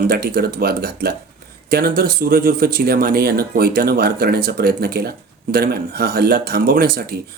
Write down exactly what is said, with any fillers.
दमदाटी करत वाद घातला. त्यानंतर सूरज उर्फ चिल्या माने यांना कोयत्यानं वार करण्याचा प्रयत्न केला. दरम्यान हा हल्ला थांबवण्यासाठी